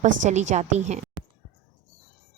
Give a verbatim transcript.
वापस चली जाती हैं।